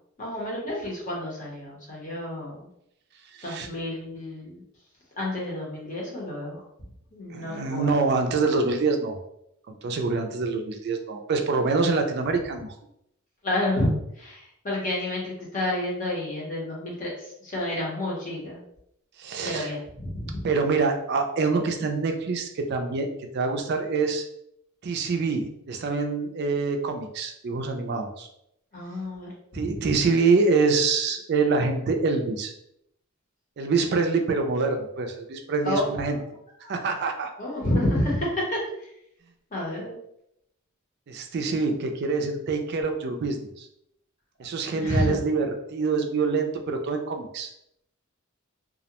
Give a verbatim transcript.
Más o menos, Netflix, ¿cuándo salió? Salió dos mil, antes de dos mil diez o luego, no Eh, recuerdo. No, antes del dos mil diez no. Con toda seguridad antes del dos mil diez no. Pues por lo menos en Latinoamérica no. Claro, porque Anime te estaba viendo y es del dos mil tres. Yo era muy chica, pero bien. Pero mira, ah, hay uno que está en Netflix que también que te va a gustar es T C B. Es también eh, cómics, dibujos animados. Ah, a ver. T- TCB es el agente Elvis. Elvis Presley, pero moderno. Pues Elvis Presley es Oh, un agente. oh. A ver. Es T C B, que quiere decir Take Care of Your Business. Eso es genial, es divertido, es violento, pero todo en cómics.